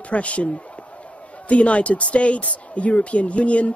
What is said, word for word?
oppression. The United States, the European Union,